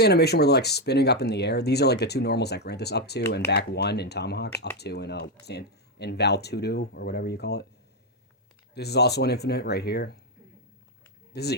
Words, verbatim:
animation where they're like spinning up in the air. These are like the two normals that grant this, up two and back one in Tomahawks, up two in uh in Val Tudu or whatever you call it. This is also an infinite right here. This is